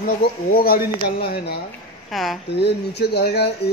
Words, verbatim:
हम लोग को वो गाड़ी निकालना है ना, हाँ, तो ये नीचे जाएगा।